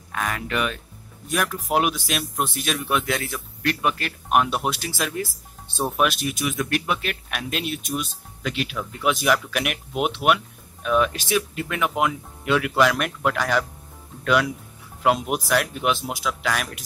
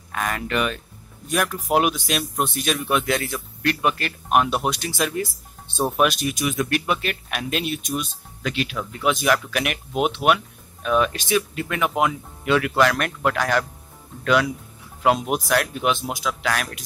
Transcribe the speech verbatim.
and uh, you have to follow the same procedure because there is a Bitbucket on the hosting service. So first you choose the Bitbucket and then you choose the GitHub, because you have to connect both one. Uh, it's depend upon your requirement, but I have done from both sides because most of time it is